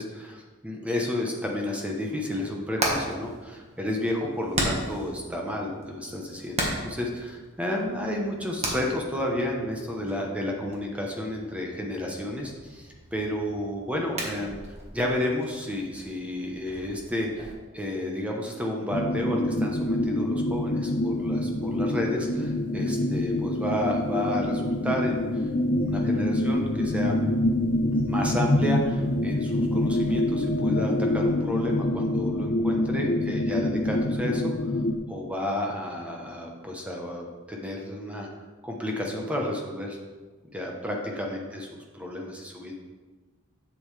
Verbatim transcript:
Eso es, también hace difícil, es un prejuicio, ¿no? Eres viejo, por lo tanto está mal lo que me estás diciendo. Entonces, eh, hay muchos retos todavía en esto de la, de la comunicación entre generaciones, pero bueno, eh, ya veremos si, si eh, este, eh, digamos, este bombardeo al que están sometidos los jóvenes por las, por las redes, este, pues va, va a resultar en una generación que sea más amplia en sus conocimientos y pueda atacar un problema cuando lo encuentre eh, ya dedicándose a eso, o va a, pues a tener una complicación para resolver ya prácticamente sus problemas y su vida.